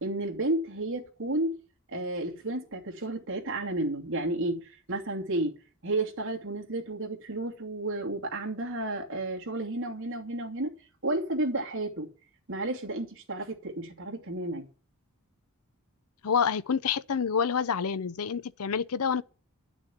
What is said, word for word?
إن البنت هي تكون آآ الexperience بتاعة الشغل بتاعتها أعلى منه، يعني إيه؟ مثلًا say هي اشتغلت ونزلت وجابت فلوس و وبقى عندها آآ شغل هنا وهنا وهنا وهنا، هو لسه بيبدأ حياته، معلش ده أنتِ مش هتعرفي ت مش هتعرفي تكمّلي معاه. هو هيكون في حتة من جواه اللي هو زعلان، إزاي أنتِ بتعملي كده وأنا